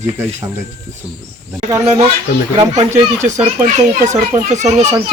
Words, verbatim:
जे काही सांगायचं ते समजून. ग्रामपंचायतीचे सरपंच, उपसरपंच, सर्व संच